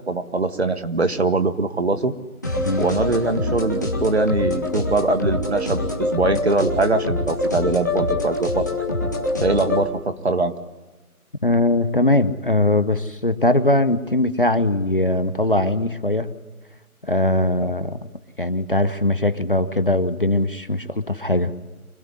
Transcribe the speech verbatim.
طبعا خلص يعني عشان باقي الشباب برضه يكونوا خلصوا، وامرر يعني شغل الدكتور يعني يشوف بقى قبل المناقشه باسبوعين كده ولا حاجه، عشان لو في تعديلات برضه تبقى تظبط. ايه الاخبار في مشروع التخرج عندك؟ آه، تمام. آه، بس تعرف بقى إن التيم بتاعي آه، مطلع عيني شوية. آه، يعني انت عارف في مشاكل بقى وكده، والدنيا مش مش ألطف حاجة.